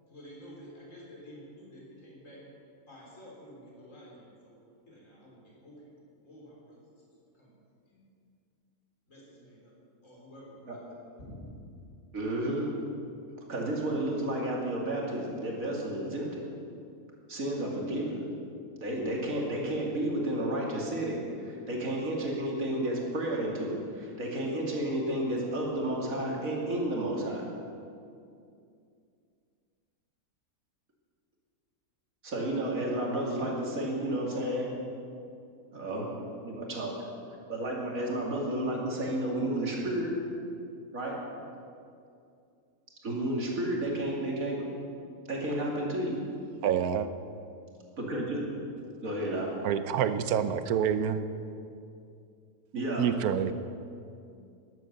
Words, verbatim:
Well, they know that. I guess that they knew that he came back by himself. He wanted to get those out of here. So he like, nah, I want to get more people, more of my brothers and sisters to come and mess this man up, or whoever. Mm-hmm. Because this is what it looks like after your baptism. That vessel is empty. Sins are forgiven. They they can't they can't be within a righteous setting. They can't enter anything that's prayer into it. They can't enter anything that's of the Most High and in the Most High. So, you know, as my brothers like to say, you know what I'm saying? Oh, get my charger. But like my, as my brothers them like to say, you know, when you in the spirit, right? When you in the spirit, they can't they can't they can't hop into you. Hey, uh, Because you go ahead, Al. are, are you talking about Craig now? Yeah. You Craig.